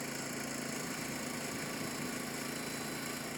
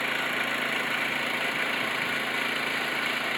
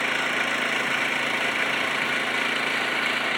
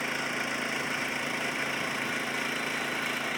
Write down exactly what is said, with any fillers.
(no speech)